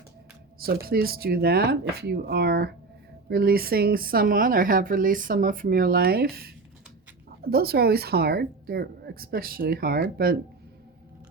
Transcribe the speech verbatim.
So please do that if you are releasing someone or have released someone from your life. Those are always hard. They're especially hard, but